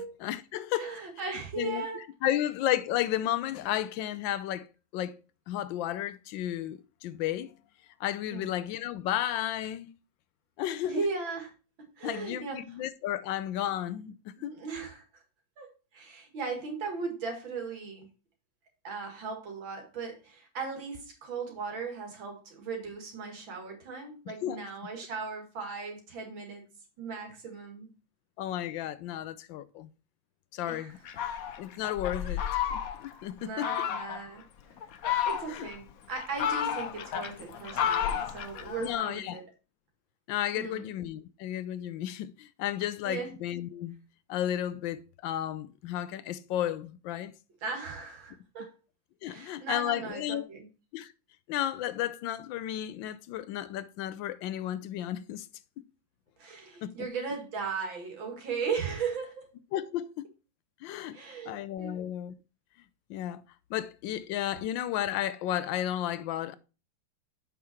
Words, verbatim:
Yeah. I would like like the moment I can have like like hot water to to bathe, I will be like, you know, bye. Yeah. Like you Yeah. fix this or I'm gone. Yeah, I think that would definitely uh, help a lot. But at least cold water has helped reduce my shower time. Like now I shower five, ten minutes maximum. Oh my god, no, that's horrible. Sorry, it's not worth it. Nah, nah. It's okay. I, I do think it's worth it personally, so we're No, fine with yeah, it. no, I get what Mm. you mean. I get what you mean. I'm just Yeah. like being a little bit um how can I spoiled, right? No, I'm no, like, no, it's no, okay. no, that, that's not for me. That's for not that's not for anyone, to be honest. You're gonna die, okay? I know, I know. Yeah, but y- yeah, you know what I what I don't like about